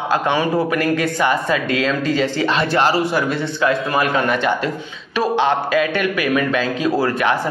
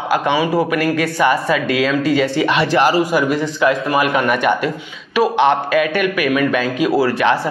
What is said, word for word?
Account opening के साथ साथ डीएमटी जैसी हजारों सर्विसेज का इस्तेमाल करना चाहते हैं तो आप एयरटेल पेमेंट बैंक की ओर जा सकते हैं।